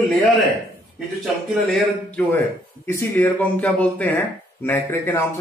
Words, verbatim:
layer है, ये जो चमकीला लेयर जो है, इसी लेयर को हम क्या बोलते हैं, नैक्रे के नाम से